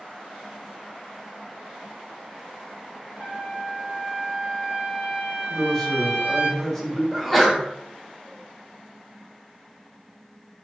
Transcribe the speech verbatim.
No, sir. I've had some good.